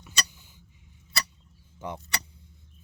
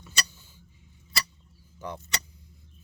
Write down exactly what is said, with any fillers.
ตอก